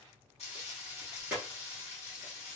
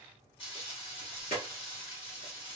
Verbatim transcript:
(no speech)